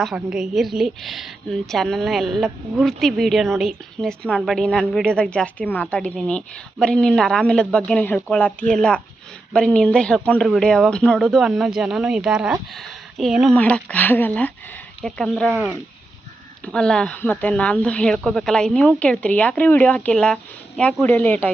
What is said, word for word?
ಹಾಗೆ ಇರಲಿ. ಚಾನಲ್ನ ಎಲ್ಲ ಪೂರ್ತಿ ವೀಡಿಯೋ ನೋಡಿ ಮಿಸ್ ಮಾಡಬೇಡಿ. ನಾನು ವೀಡಿಯೋದಾಗ ಜಾಸ್ತಿ ಮಾತಾಡಿದ್ದೀನಿ, ಬರೀ ನಿನ್ನ ಆರಾಮಿಲ್ಲದ ಬಗ್ಗೆನೇ ಹೇಳ್ಕೊಳತ್ತೀಯಲ್ಲ, ಬರೀ ನಿಂದ ಹೇಳ್ಕೊಂಡ್ರೆ ವೀಡಿಯೋ ಯಾವಾಗ ನೋಡೋದು ಅನ್ನೋ ಜನನೂ ಇದ್ದಾರೆ. ಏನೂ ಮಾಡೋಕ್ಕಾಗಲ್ಲ, ಯಾಕಂದ್ರೆ ಅಲ್ಲ ಮತ್ತು ನಂದು ಹೇಳ್ಕೊಬೇಕಲ್ಲ. ನೀವು ಕೇಳ್ತೀರಿ ಯಾಕ್ರಿ ವೀಡಿಯೋ ಹಾಕಿಲ್ಲ, ಯಾಕೆ ವೀಡಿಯೋ ಲೇಟ್ ಆಯಿತು